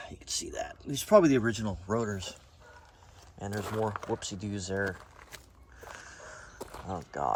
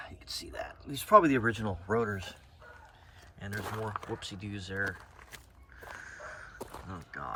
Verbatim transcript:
You can see that. These are probably the original rotors. And there's more whoopsie-doos there. Oh, God.